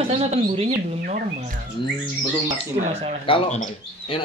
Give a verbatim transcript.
Masalah pemburinya belum normal. Hmm, belum maksimal. Kalau